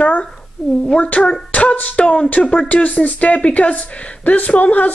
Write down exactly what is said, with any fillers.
were turned touchstone to produce instead, because this film has